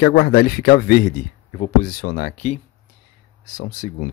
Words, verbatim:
que aguardar ele ficar verde. Eu vou posicionar aqui, só um segundo.